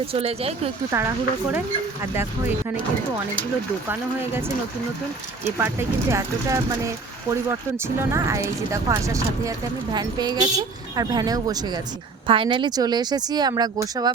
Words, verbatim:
চলে যাই একটু তাড়াহুড়ো করে। আর দেখো এখানে কিন্তু অনেকগুলো দোকানও হয়ে গেছে নতুন নতুন। এ পার্টটায় কিন্তু এতটা মানে পরিবর্তন ছিল না। আর এই যে দেখো আসার সাথে সাথে আমি ভ্যান পেয়ে গেছি আর ভ্যানেও বসে গেছি। ফাইনালি চলে এসেছি আমরা গোসাবা